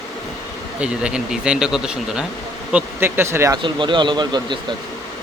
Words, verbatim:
এই যে দেখেন ডিজাইনটা কত সুন্দর। হ্যাঁ, প্রত্যেকটা শাড়ি আঁচল বড় অল ওভার গর্জিয়াস কাজ।